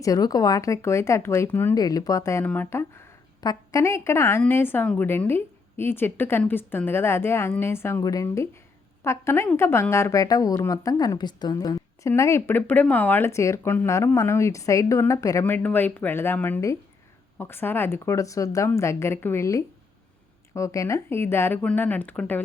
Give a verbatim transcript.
చెరువుకు వాటర్ ఎక్కువైతే అటువైపు నుండి వెళ్ళిపోతాయి అన్నమాట. పక్కనే ఇక్కడ ఆంజనేయ స్వామి గుడి అండి. ఈ చెట్టు కనిపిస్తుంది కదా, అదే ఆంజనేయ స్వామి గుడి అండి. పక్కన ఇంకా బంగారుపేట ఊరు మొత్తం కనిపిస్తుంది. చిన్నగా ఇప్పుడిప్పుడే మా వాళ్ళు చేరుకుంటున్నారు. మనం ఇటు సైడ్ ఉన్న పిరమిడ్ వైపు వెళదామండి. ఒకసారి అది కూడా చూద్దాం దగ్గరికి వెళ్ళి. ఓకేనా? ఈ దారి గుండా నడుచుకుంటూ